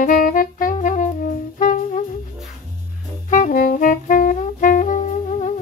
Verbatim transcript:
(no speech)